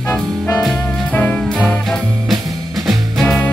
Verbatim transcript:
(no speech)